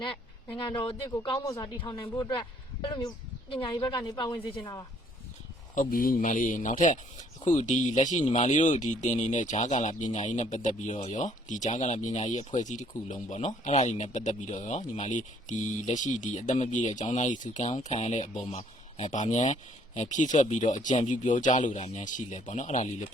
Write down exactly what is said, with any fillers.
နဲ့နိုင်ငံတော်အသစ်ကိုကောင်းမွန်စွာတည်ထောင်နိုင်ဖို့အတွက်အဲ့လိုမျိုးပညာရေးဘက်ကနေပါဝင်စေချင်တာပါဟုတ်ပြီညီမလေးနောက်ထပ်အခုဒီလက်ရှိညီမလေးတို့ဒီတင်နေတဲ့ဂျားကာလာပညာရေးနဲ့ပတ်သက်ပြီးတော့ရောဒီဂျားကာလာပညာရေးအဖွဲ့အစည်းတစ်ခုလုံးပေါ့နော်အဲ့ဒါတွေနဲ့ပတ်သက်ပြီးတော့ရောညီမလေးဒီလက်ရှိဒီအသက်မပြည့်တဲ့ကျောင်းသားကြီးစုကမ်းခံရတဲ့အပေါ်မှာအဲဗာမြန်ဖြည့်ဆွတ်ပြီးတော့အကြံပြုပြောကြားလိုတာများရှိလဲပေါ့နော်အဲ့ဒါလေးလည်း